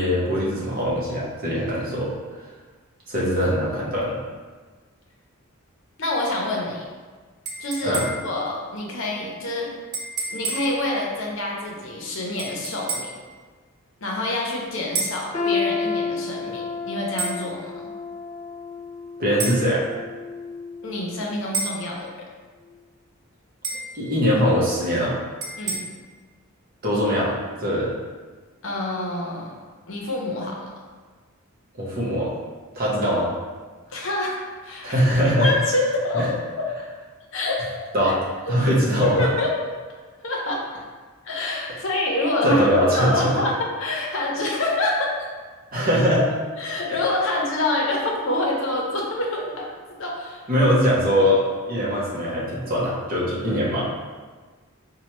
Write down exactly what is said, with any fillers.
也不会一直什么好东西啊，这也很难说，所以真的很难判断。那我想问你，就是如果你可以，就是你可以为了增加自己十年的寿命，然后要去减少别人一年的生命，你会这样做吗？别人是谁？你生命中重要的人。一一年换我十年啊。嗯。多重要？这人。嗯，你父母好了。我父母，他知道吗？他，他知道。对啊，他会知道吗？所以如果这个要澄清。他知道。如果他知道，你就不会这么做。如果他知道。没有，我是讲说一年换十年还挺赚的，就一年嘛。